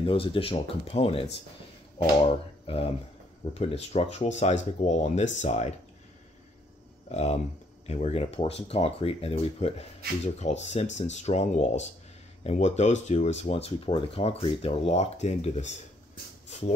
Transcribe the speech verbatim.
And those additional components are, um, we're putting a structural seismic wall on this side, um, and we're going to pour some concrete, and then we put, these are called Simpson strong walls. And what those do is once we pour the concrete, they're locked into this floor